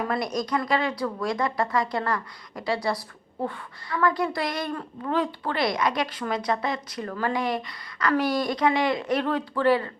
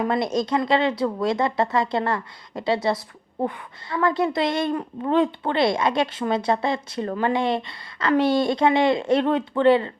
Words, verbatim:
মানে এখানকার যে ওয়েদারটা থাকে না, এটা জাস্ট উফ। আমার কিন্তু এই রোহিতপুরে আগে এক সময় যাতায়াত ছিল, মানে আমি এখানে এই রোহিতপুরের